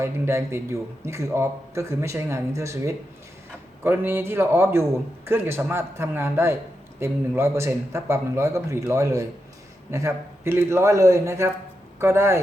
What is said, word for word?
ดิงแดงติดอยู่นี่คือออฟก็คือไม่ใช้งานอินเทอร์สวิตช์กรณีที่เราออฟอยู่เครื่องจะสามารถทำงานได้เต็ม หนึ่งร้อยเปอร์เซ็นต์ ถ้าปรับหนึ่งร้อยก็ผลิตหนึ่งร้อยเลยนะครับผลิตหนึ่งร้อยเลยนะครับก็ได้